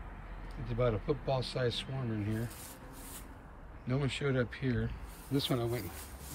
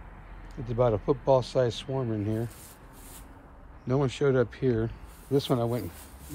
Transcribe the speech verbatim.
It's about a football-sized swarm in here. No one showed up here. This one I went